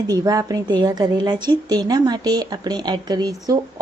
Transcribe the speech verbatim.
દીવા આપણે તૈયાર કરેલા છે તેના માટે આપણે એડ કરીશું